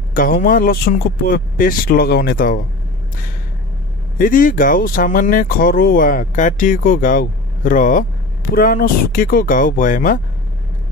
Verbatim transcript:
घाउमा लसुनको पेस्ट लगाउने त अब। यदि घाउ सामान्य खरो वा काटिएको घाउ र पुरानो सुकेको घाउ भएमा